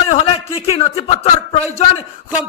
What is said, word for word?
হলে কি কি নথিপত্ৰৰ প্ৰয়োজন